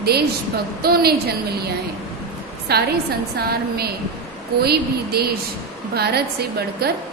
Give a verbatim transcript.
देशभक्तों ने जन्म लिया है। सारे संसार में कोई भी देश भारत से बढ़कर